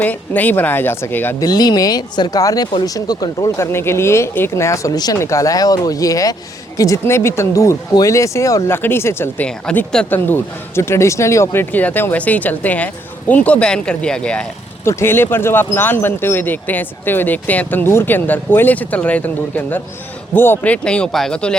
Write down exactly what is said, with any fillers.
पे नहीं बनाया जा सकेगा। दिल्ली में सरकार ने पोल्यूशन को कंट्रोल करने के लिए एक नया सॉल्यूशन निकाला है और वो ये है कि जितने भी तंदूर कोयले से और लकड़ी से चलते हैं, अधिकतर तंदूर जो ट्रेडिशनली ऑपरेट किए जाते हैं वैसे ही चलते हैं, उनको बैन कर दिया गया है। तो ठेले पर जब आप नान बनते हुए देखते हैं, सिकते हुए देखते हैं, तंदूर के अंदर, कोयले से चल रहे तंदूर के अंदर वो ऑपरेट नहीं हो पाएगा। तो